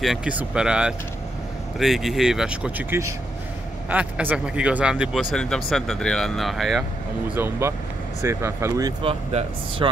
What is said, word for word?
Ilyen kiszuperált régi héves kocsik is. Hát ezeknek igazándiból szerintem Szentendrén lenne a helye a múzeumban, szépen felújítva, de